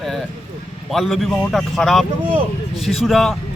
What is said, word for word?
বাল্যবিবাহটা খারাপ, শিশুরা